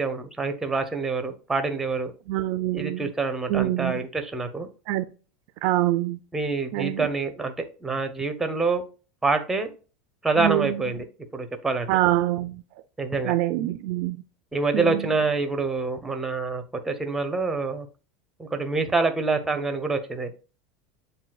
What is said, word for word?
అవును. సాహిత్యం రాసిందెవరు? పాడిందెవరు? ఇది అవును. చూస్తాననమాట. అంత హ్మ్. ఇంట్రెస్ట్ నాకు. అది. అవును. మీ అది. జీవితాన్ని అంటే నా జీవితంలో పాటే హ్మ్. ప్రధానమైపోయింది ఇప్పుడు ఆ! చెప్పాలంటే. నిజంగా. అదే అండి. హ్మ్. ఈ మధ్యలో హ్మ్. వచ్చిన ఇప్పుడు మొన్న కొత్త సినిమాల్లో ఇంకోటి 'మీసాల పిల్ల' సాంగ్ అని గూడా వచ్చింది.